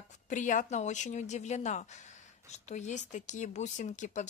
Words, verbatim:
приятно очень удивлена, что есть такие бусинки под